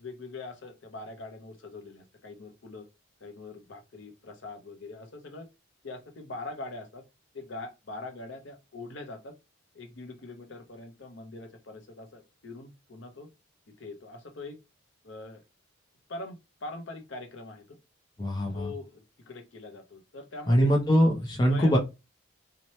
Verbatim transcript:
वेगवेगळ्या असं त्या बाऱ्या गाड्यांवर सजवलेल्या असतात. काहींवर फुलं, काहींवर भाकरी, प्रसाद वगैरे असं सगळं जे असतं ते बारा गाड्या असतात. ते गा बारा गाड्या त्या ओढल्या जातात. एक ते दीड किलोमीटरपर्यंत मंदिराच्या परिसरात असं फिरून पुन्हा तो तिथे येतो. असा तो एक अ, परं पारंपरिक कार्यक्रम आहे तो. वाह! वाह! तो तिकडे केला जातो. तर आणि त्यामध्ये मग तो क्षण खूप वयोम